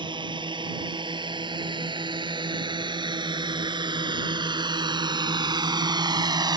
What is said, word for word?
(no speech)